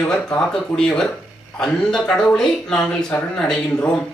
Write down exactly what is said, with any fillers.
காக்கக்கூடியவர் அந்த கடவுளை நாங்கள் சரண் அடைகின்றோம்.